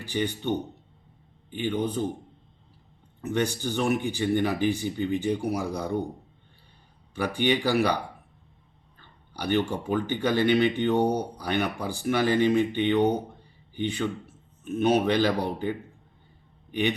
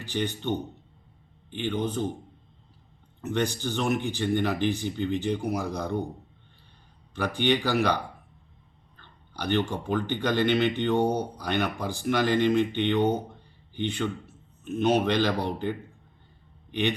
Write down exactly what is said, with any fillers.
చేస్తూ ఈరోజు వెస్ట్ జోన్కి చెందిన డీసీపీ విజయ్ కుమార్ గారు ప్రత్యేకంగా అది ఒక పొలిటికల్ ఎనిమిటీయో ఆయన personal ఎనిమిటీయో he should know well about it.